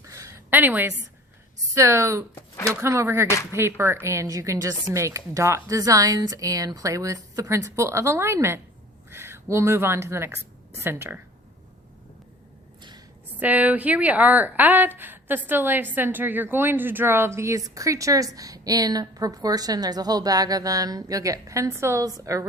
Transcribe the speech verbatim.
Anyways, so you'll come over here, get the paper, and you can just make dot designs and play with the principle of alignment. We'll move on to the next center. So here we are at the Still Life Center. You're going to draw these creatures in proportion. There's a whole bag of them. You'll get pencils,